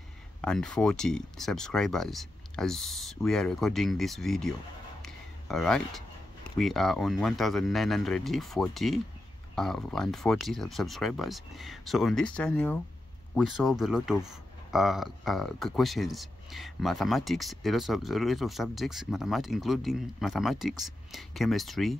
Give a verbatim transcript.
forty subscribers as we are recording this video. All right, we are on one thousand nine hundred forty uh, and forty subscribers. So on this channel we solve a lot of uh, uh, questions, mathematics, a lot of a lot of subjects, mathematics, including mathematics, chemistry,